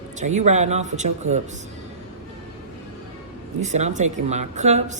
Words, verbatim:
So you riding off with your cups. You said, I'm taking my cups